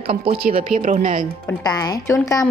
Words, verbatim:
កម្ពុជាជីវភាពរស់នៅប៉ុន្តែជួនកាល